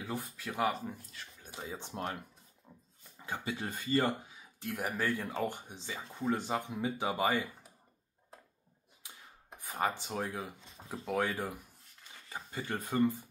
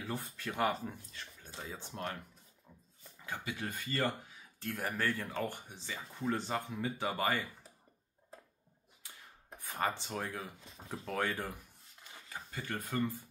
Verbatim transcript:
Luftpiraten. Ich blätter jetzt mal Kapitel vier. Die Vermillion, auch sehr coole Sachen mit dabei. Fahrzeuge, Gebäude. Kapitel fünf,